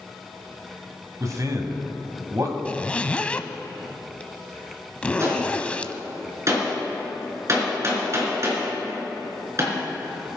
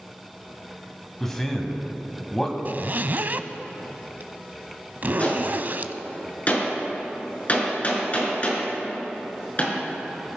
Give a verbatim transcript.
Within. What?